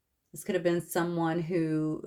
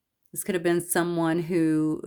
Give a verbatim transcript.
This could have been someone who